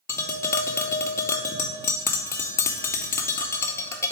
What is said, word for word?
(no speech)